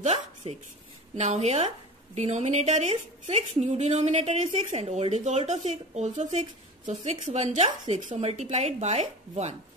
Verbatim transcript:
the six. Now here denominator is six, new denominator is six and old is also six. Also six. So six one ja six. So multiply it by one.